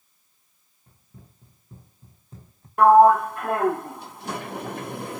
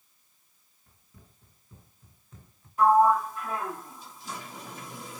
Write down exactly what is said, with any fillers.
Doors closing.